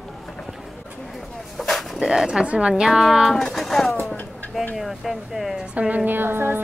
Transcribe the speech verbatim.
네, 잠시만요. 메뉴 땜때 잠깐만요.